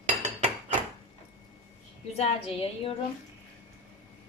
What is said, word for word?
Güzelce yayıyorum.